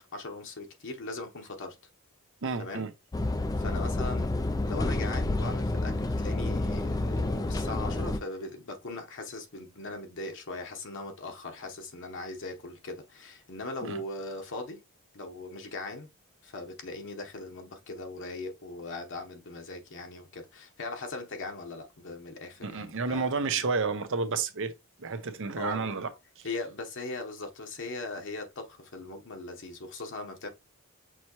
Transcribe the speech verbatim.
عشرة ونص بالكتير لازم اكون فطرت. مم. تمام. مم. فانا مثلا لو انا جعان وبعمل في الاكل تلاقيني الساعه عشرة، فبكون حاسس بان انا متضايق شويه، حاسس ان انا متاخر، حاسس ان انا عايز اكل كده. انما مم. لو آه، فاضي، لو مش جعان، فبتلاقيني داخل المطبخ كده ورايق وقاعد اعمل بمزاج يعني وكده. فهي على حسب انت جعان ولا لا، ب- من الاخر مم. يعني. ف يعني الموضوع مش شوية، هو مرتبط بس بإيه؟ بحتة أنت جعان اه ولا لأ. هي بس هي بالظبط، بس هي هي الطبخ في المجمل لذيذ، وخصوصا لما بتاكل